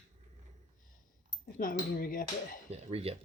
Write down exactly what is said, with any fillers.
If not, we can re-gap it. Yeah, re-gap it.